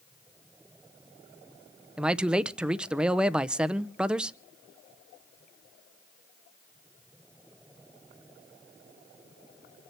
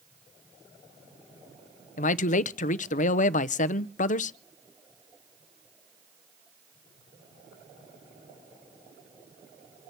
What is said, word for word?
Am I too late to reach the railway by seven, brothers?